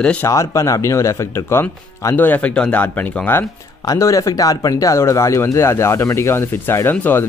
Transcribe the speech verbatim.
Sharpen அப்படின்னு ஒரு effect இருக்கும், அந்த ஒரு எஃபெக்ட் வந்து ஆட் பண்ணிக்கோங்க. அந்த ஒரு எஃபெக்ட் ஆட் பண்ணிட்டு அதோட வேல்யூ வந்து அது ஆட்டோமேட்டிக்காக வந்து ஃபிக்ஸ் ஆகிடும். ஸோ அது